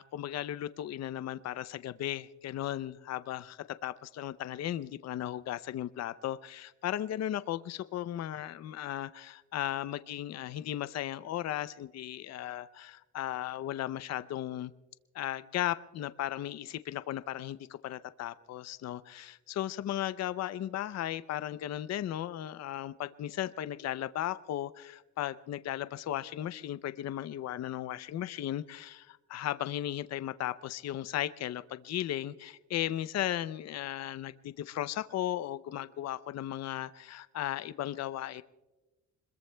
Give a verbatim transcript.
kumbaga lulutuin na naman para sa gabi, gano'n. Habang katatapos lang ng tanghalian hindi pa nga nahuhugasan yung plato. Parang gano'n ako, gusto kong mga ah, ah, maging, ah, hindi masayang oras, hindi, ah, ah, wala masyadong, ah, gap na parang may iisipin ako na parang hindi ko pa natatapos 'no. So sa mga gawaing bahay parang gano'n din 'no, ah, ang 'pag minsan 'pag naglalaba ako, 'pag naglalaba sa washing machine puwede namang iwanan ng washing machine habang hinihintay matapos yung cycle o paggiling, eh, minsan, ah, nagde-defrost ako o gumagawa ako ng mga, ah, ibang gawain.